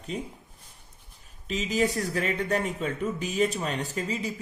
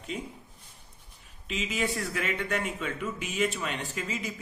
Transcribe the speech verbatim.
कि T D S is greater than equal to D H minus K V D P.